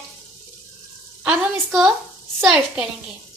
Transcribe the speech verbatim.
अब हम इसको सर्व करेंगे।